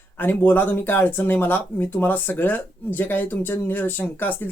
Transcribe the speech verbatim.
आणि बोला तुम्ही, काय अडचण नाही मला. मी तुम्हाला सगळं जे काही तुमच्या शंका असतील